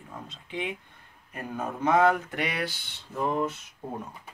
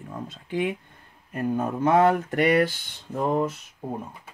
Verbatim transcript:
Continuamos aquí en normal, tres, dos, uno.